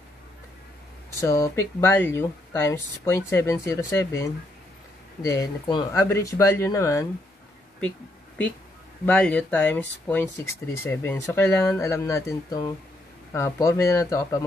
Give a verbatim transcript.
So, peak value times zero point seven zero seven. Then, kung average value naman, peak, peak value times zero point six three seven. So, kailangan alam natin itong uh, formula na ito kapag